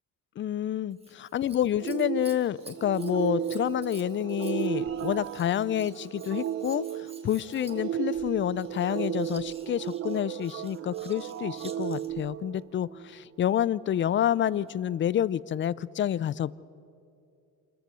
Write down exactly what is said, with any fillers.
음. 아니 뭐 요즘에는 그러니까 뭐 드라마나 예능이 워낙 다양해지기도 했고 볼 수 있는 플랫폼이 워낙 다양해져서 쉽게 접근할 수 있으니까 그럴 수도 있을 것 같아요. 근데 또 영화는 또 영화만이 주는 매력이 있잖아요, 극장에 가서